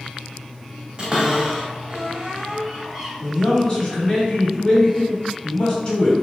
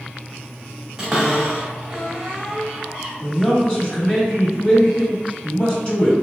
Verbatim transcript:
Regardless of commanding you to do anything, you must do it.